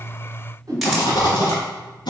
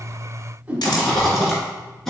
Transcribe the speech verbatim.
(no speech)